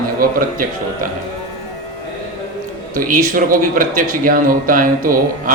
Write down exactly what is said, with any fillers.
है वह प्रत्यक्ष होता है। तो ईश्वर को भी प्रत्यक्ष ज्ञान होता है, तो